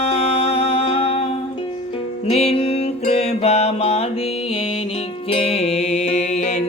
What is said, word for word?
നിൻ കൃപ മതി എനിക്കേ